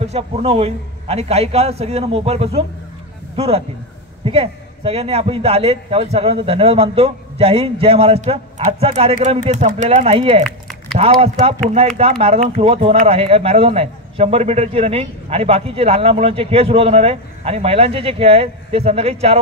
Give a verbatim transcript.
अपेक्षा पूर्ण होईल आणि काही काळ सगळेजण मोबाईल पासून दूर राहतील. ठीक आहे, सगळ्यांनी आपण इथे आले त्यावेळी सगळ्यांना धन्यवाद मानतो. जय हिंद, जय महाराष्ट्र. आजचा कार्यक्रम इथे संपलेला नाहीये. दहा वाजता पुन्हा एकदा मॅरेथॉन सुरुवात होणार आहे. मॅरेथॉन नाही, शंभर मीटरची रनिंग आणि बाकीचे लहान लहान मुलांचे खेळ सुरुवात होणार आहे आणि महिलांचे जे खेळ आहेत ते संध्याकाळी चार